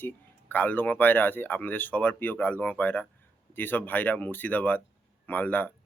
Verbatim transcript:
দিচ্ছি কালদমা পায়রা আছে আপনাদের সবার প্রিয় কালদমা পায়রা যেসব ভাইরা মুর্শিদাবাদ মালদা